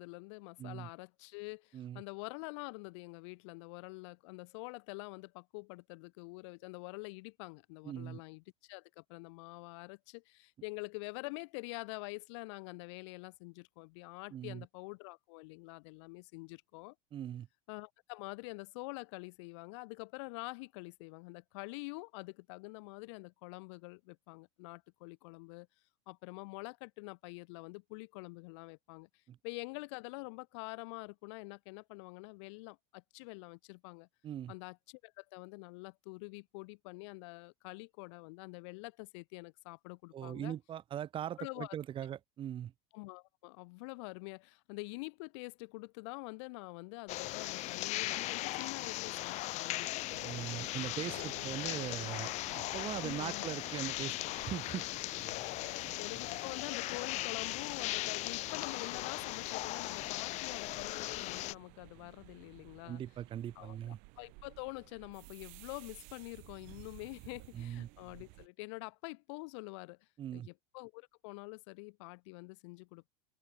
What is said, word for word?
அதுலருந்து மசாலா ம். அரைச்சு, ம். அந்த உரலெல்லாம் இருந்தது எங்க வீட்ல. அந்த உரல்ல அந்த சோளத்தெல்லாம் வந்து பக்குவப்படுத்துறதுக்கு ஊற வச்சு அந்த உரல்ல இடிப்பாங்க. அந்த ம். உரலெல்லாம் இடிச்சு, அதுக்கப்புறம் அந்த மாவ அரைச்சு, எங்களுக்கு விவரமே தெரியாத வயசுல நாங்க அந்த வேலையெல்லாம் செஞ்சிருக்கோம். இப்டி ஆட்டி ம். அந்த பவுடர் ஆக்குவோம் இல்லைங்களா? அது எல்லாமே செஞ்சிருக்கோம். ம். அ அந்த மாதிரி அந்த சோள களி செய்வாங்க. அதுக்கப்புறம் ராகி களி செய்வாங்க. அந்த களியும் அதுக்கு தகுந்த மாதிரி அந்த குழம்புகள் வைப்பாங்க. நாட்டுக்கோழி குழம்பு, அப்புறமா மொளக்கட்டுன பயிர்ல வந்து புளி குழம்புகள்லாம் வைப்பாங்க. ம். இப்ப எங்களுக்கு அதெல்லாம் ரொம்ப காரமா இருக்கும்னா, எனக்கு என்ன பண்ணுவாங்கன்னா, வெல்லம், அச்சு வெல்லம் வச்சிருப்பாங்க. ம். அந்த அச்சு வெல்லத்த வந்து நல்லா துருவி பொடி பண்ணி, அந்த களி கூட வந்து அந்த வெல்லத்த சேர்த்து எனக்கு சாப்பிட ஓ! குடுப்பாங்க. இனிப்பா, அதாவது காரத்த அவ்வளவு அருமையா குறைக்கிறதுக்காக. ம். ஆமா, ஆமா. அவ்வளவு அருமையா அந்த இனிப்பு டேஸ்ட் குடுத்து தான் வந்து நான் வந்து அதுக்கப்புறம் அந்த களியே வந்து சின்ன வயசுல சாப்பிட ஆரம்பிச்சேன். ம். அந்த டேஸ்ட் இப்போ வந்து இப்பவும் அது ஆமா, ஆமா. நாக்குல இருக்கு அந்த டேஸ்ட். எனக்கு இப்ப வந்து அந்த கோழி குழம்பும், அந்த களியும் இப்ப நம்ம என்னதான் சமைச்சா கூட நம்ம பாட்டியோட கைருசி வந்து நமக்கு அது வர்றதில்ல இல்லைங்களா? கண்டிப்பா, கண்டிப்பாங்க. அப்ப இப்ப தோணும், ச்சே நம்ம அப்ப எவ்ளோ மிஸ் பண்ணியிருக்கோம் இன்னுமே ம். அப்படின்னு சொல்லிட்டு. என்னோட அப்பா இப்பவும் சொல்லுவாரு. ம். எப்ப ஊருக்கு போனாலும் சரி, பாட்டி வந்து செஞ்சு குடுப்